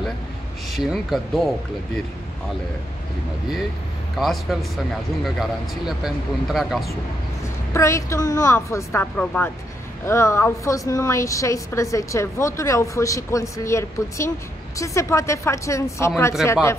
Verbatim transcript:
și încă două clădiri ale primăriei, ca astfel să-mi ajungă garanțiile pentru întreaga sumă. Proiectul nu a fost aprobat. Au fost numai șaisprezece voturi, au fost și consilieri puțini. Ce se poate face în situația de